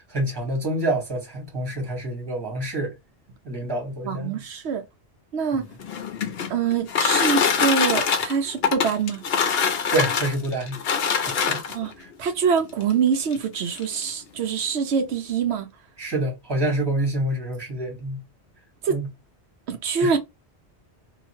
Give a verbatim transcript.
很强的宗教色彩，同时它是一个王室领导的国家。王室，那嗯、呃，是一个他是不丹吗？对，他是不丹。哦，他居然国民幸福指数是就是世界第一吗？是的，好像是国民幸福指数世界第一。这、嗯、居然